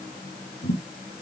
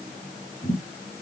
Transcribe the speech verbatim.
(no speech)